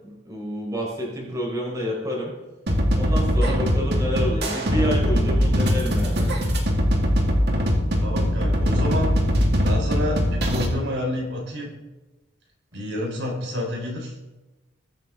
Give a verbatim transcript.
Bu bahsettiğim programı da yaparım. Ondan sonra bakalım neler olur. Bir ay boyunca bunu denerim yani. Tamam kanka. O zaman ben sana bir program ayarlayıp atayım. Bir yarım saat, bir saate gelir.